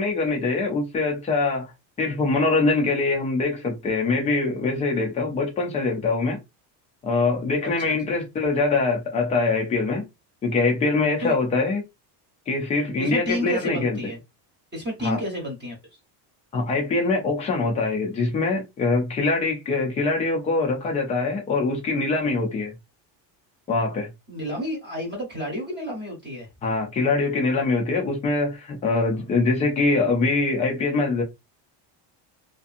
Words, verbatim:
नहीं करनी चाहिए। उससे अच्छा सिर्फ मनोरंजन के लिए हम देख सकते हैं। मैं भी वैसे ही देखता हूँ, बचपन से देखता हूँ मैं। अ, देखने में अच्छा अच्छा। इंटरेस्ट ज्यादा आता है आईपीएल में, क्योंकि आईपीएल में ऐसा तो होता है कि सिर्फ इसमें इंडिया के टीम प्लेयर कैसे नहीं बनती खेलते। है? इसमें टीम हाँ, कैसे बनती है फिर? आईपीएल में ऑक्शन होता है जिसमें अ, खिलाड़ी खिलाड़ियों को रखा जाता है और उसकी नीलामी होती है वहां पे। नीलामी आई मतलब खिलाड़ियों की नीलामी होती है? हाँ, खिलाड़ियों की नीलामी होती है उसमें। अ, ज- जैसे कि अभी आईपीएल में